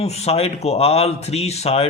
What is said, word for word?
side को all three side